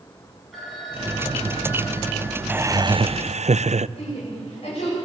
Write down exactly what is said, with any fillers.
(no speech)